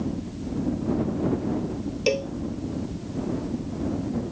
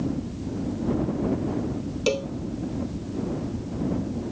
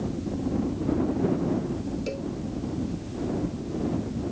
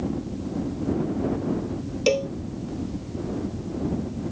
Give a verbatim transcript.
(no speech)